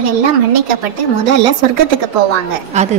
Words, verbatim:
எல்லாம் மன்னிக்கப்பட்டு முதல்ல சொர்க்கத்துக்கு போவாங்க. அது